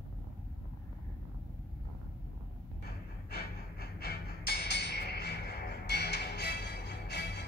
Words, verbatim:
(no speech)